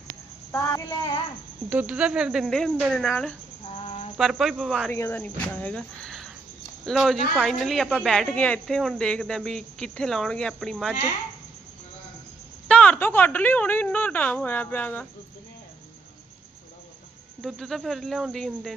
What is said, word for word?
ਤਾਂ ਕਿ ਲੈ ਆ ਦੁੱਧ ਤਾਂ ਫਿਰ ਦਿੰਦੇ ਹੁੰਦੇ ਨੇ ਨਾਲ ਪਰ ਕੋਈ ਬਿਮਾਰੀਆਂ ਦਾ ਨਹੀਂ ਪਤਾ ਹੈਗਾ। ਲਓ ਜੀ ਫਾਈਨਲੀ ਆਪਾਂ ਬੈਠ ਗਏ ਇੱਥੇ, ਹੁਣ ਦੇਖਦੇ ਆਂ ਵੀ ਕਿੱਥੇ ਲਾਉਣਗੇ ਆਪਣੀ ਮੱਝ। ਧਾਰ ਤੋਂ ਕੱਢ ਲਈ ਹੁਣ ਇੰਨਾ ਟਾਈਮ ਹੋਇਆ ਪਿਆਗਾ। ਦੁੱਧ ਤਾਂ ਫਿਰ ਲਿਆਉਂਦੀ ਹੁੰਦੇ